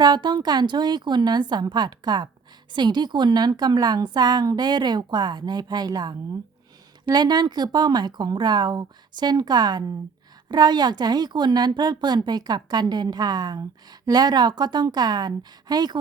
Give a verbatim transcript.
เราต้องการช่วยให้คุณนั้นสัมผัสกับสิ่งที่คุณนั้นกำลังสร้างได้เร็วกว่าในภายหลังและนั่นคือเป้าหมายของเราเช่นกันเราอยากจะให้คุณนั้นเพลิดเพลินไปกับการเดินทางและเราก็ต้องการให้คุณ